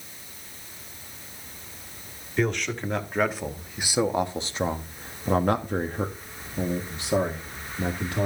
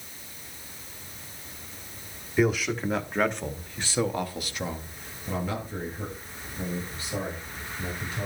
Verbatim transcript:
Bill shooken up dreadful. He's so awful strong. But I'm not very hurt. I mean, I'm sorry. And I can tell